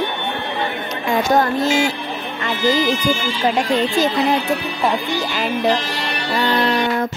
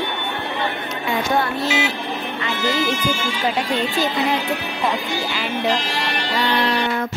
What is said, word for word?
তো আমি আগেই এসে ফুচকাটা খেয়েছি। এখানে হচ্ছে কফি অ্যান্ড